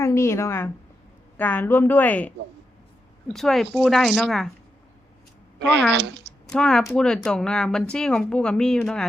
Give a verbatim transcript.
ทางนี้เนาะค่ะการร่วมด้วยช่วยปู่ได้เนาะค่ะโทรหาโทรหาปู่โดยตรงเนาะค่ะบัญชีของปู่ก็มีอยู่เนาะค่ะ